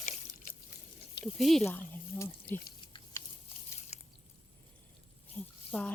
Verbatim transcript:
ดูพี่หลายเนาะพี่ปลา